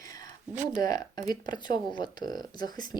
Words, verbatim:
буде відпрацьовувати захисні